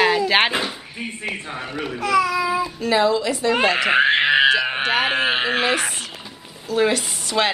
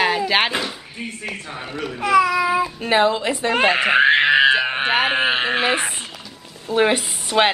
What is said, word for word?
Uh, Daddy. P C time, really. No, it's their bedtime. Daddy and Miss Lewis sweat.